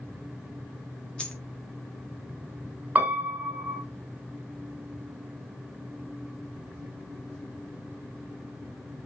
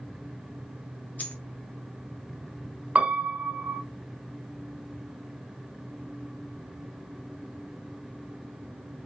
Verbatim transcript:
(no speech)